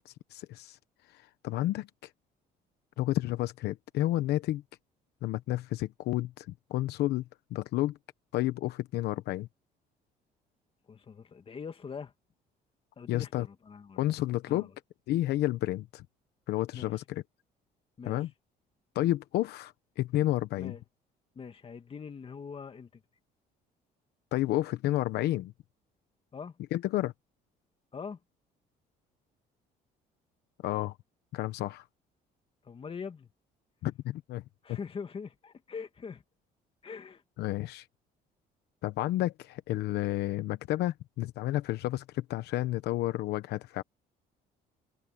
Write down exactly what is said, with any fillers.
سي اس اس. طب عندك لغة الجافا سكريبت، ايه هو الناتج لما تنفذ الكود كونسول دوت لوج طيب اوف اتنين واربعين؟ كونسول ده ايه يا اسطى ده؟ طب يا اديني اسطى اختيارات انا ما كونسول دوت لوج اعرف. دي هي البرنت في لغة الجافا ماشي. سكريبت. تمام. ماشي. طيب اوف اتنين واربعين. ماشي. ماشي هيديني ان هو انتج. طيب اوف اتنين واربعين اه. دي كانت تجارة. اه. اه كلام صح. طب امال ايه يا ابني؟ ماشي. طب عندك المكتبة بنستعملها في الجافا سكريبت عشان نطور واجهة تفاعل.